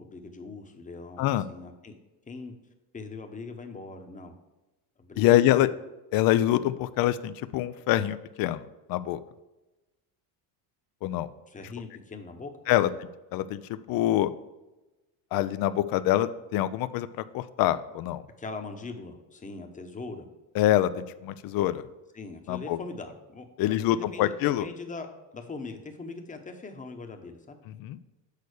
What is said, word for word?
Briga de urso, de leão, Hã. assim, ah, quem quem perdeu a briga vai embora. Não, a E briga aí ela elas lutam porque elas têm tipo um ferrinho pequeno na boca. Ou não? Tipo, Ferrinho que pequeno na boca? ela tem ela tem tipo, ali na boca dela tem alguma coisa pra cortar, ou não? Aquela mandíbula, sim, a tesoura. É, ela tem tipo uma tesoura Sim, aquilo na ali é boca. formidável. Bom, Eles lutam com depende aquilo? depende da da formiga. Tem formiga que tem até ferrão igual a de abelha, sabe? Uhum.